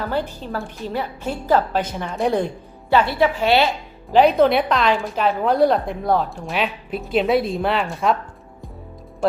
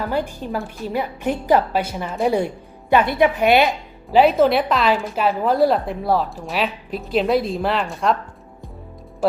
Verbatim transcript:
ทำให้ทีมบางทีมเนี่ยพลิกกลับไปชนะได้เลยจากที่จะแพ้และไอ้ตัวเนี้ยตายมันกลายเป็นว่าเลือดหลอดเต็มหลอดถูกไหมพลิกเกมได้ดีมากนะครับ